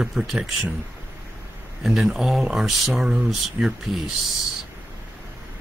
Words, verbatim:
protection, and in all our sorrows your peace.